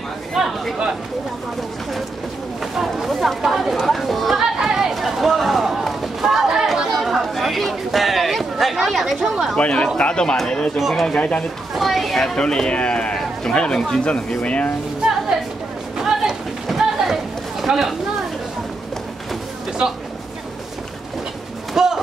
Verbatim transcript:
我想高点。哇！有人嚟衝過嚟。喂，人哋打到埋嚟咧，仲傾緊偈，爭啲踢到你啊！仲喺度擰轉身同佢泳啊！漂亮。結束。